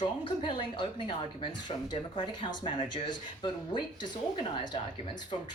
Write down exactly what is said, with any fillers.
Strong, compelling opening arguments from Democratic House managers, but weak, disorganized arguments from